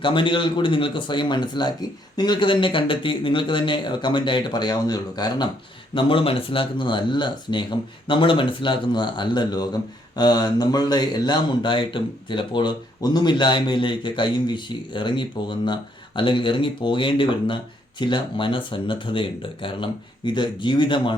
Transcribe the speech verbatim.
കമൻറ്റുകളിൽ കൂടി നിങ്ങൾക്ക് സ്വയം മനസ്സിലാക്കി നിങ്ങൾക്ക് തന്നെ കണ്ടെത്തി നിങ്ങൾക്ക് തന്നെ കമൻ്റായിട്ട് പറയാവുന്നതേ ഉള്ളൂ. കാരണം നമ്മൾ മനസ്സിലാക്കുന്നതല്ല സ്നേഹം, നമ്മൾ മനസ്സിലാക്കുന്ന അല്ല ലോകം. നമ്മളുടെ എല്ലാം ഉണ്ടായിട്ടും ചിലപ്പോൾ ഒന്നുമില്ലായ്മയിലേക്ക് കൈയും വീശി ഇറങ്ങിപ്പോകുന്ന അല്ലെങ്കിൽ ഇറങ്ങിപ്പോകേണ്ടി വരുന്ന ചില മനസന്നദ്ധതയുണ്ട്. കാരണം ഇത് ജീവിതമാണ്.